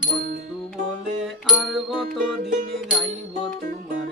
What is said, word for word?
বন্ধু বলে আর কতদিন গাইব তোমার